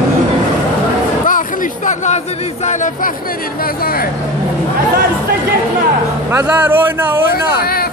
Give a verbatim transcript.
Daxil İşlər Nazirliyi sənə fəxr edir Məzər. Məzər üstə getmə. Məzər oyna, oyna.